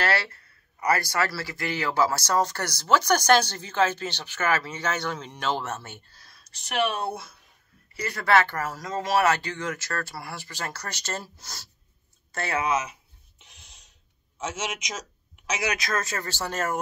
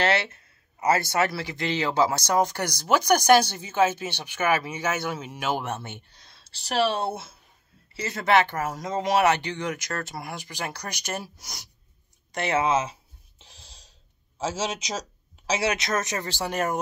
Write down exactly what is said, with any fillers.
Today, I decided to make a video about myself, because what's the sense of you guys being subscribed and you guys don't even know about me? So, here's my background. Number one, I do go to church. I'm one hundred percent Christian. They, uh, I go to church, I go to church every Sunday. I